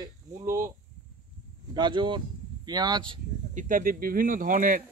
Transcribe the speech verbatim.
মূলো, গাজর, পেঁয়াজ ইত্যাদি বিভিন্ন ধরনের